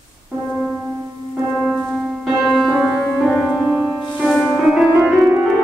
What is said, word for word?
(no speech)